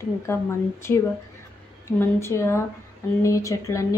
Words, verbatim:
ఇంకా మంచిగా మంచిగా అన్ని చెట్లన్నీ